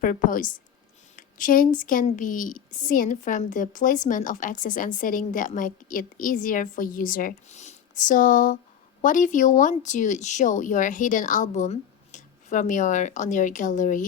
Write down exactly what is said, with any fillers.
purpose. Change can be seen from the placement of access and setting that make it easier for user. So what if you want to show your hidden album from your on your gallery?